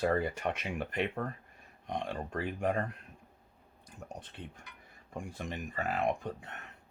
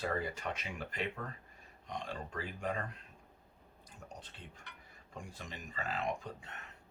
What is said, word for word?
area touching the paper, uh, it'll breathe better. But let's keep putting some in for now. I'll put